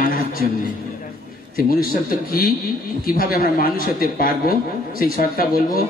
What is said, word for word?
মানার জন্য। মনুষ্যত্ব কি, কিভাবে আমরা মানুষ হতে পারবো সেই সত্তা বলবো।